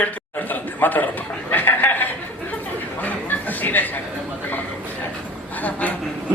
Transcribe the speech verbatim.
ಮಾತಾಡಪ್ಪ.